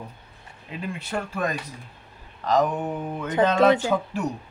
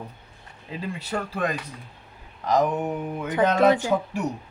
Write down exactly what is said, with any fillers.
ଏଇଠି ମିକ୍ସଚର ଥୁଆ ହେଇଛି ଆଉ ଏଇଟା ହେଲା ଛତୁ